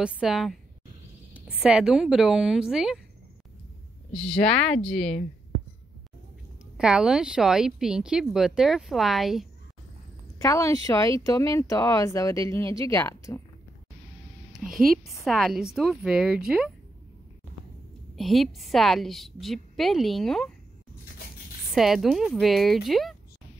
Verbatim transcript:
Moça, Sedum bronze, Jade, Kalanchoe Pink Butterfly, Kalanchoe Tomentosa, orelhinha de gato, Ripsalis do verde, Ripsalis de pelinho, Sedum verde,